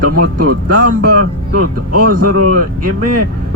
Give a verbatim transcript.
Тому тут дамба, тут озеро, і ми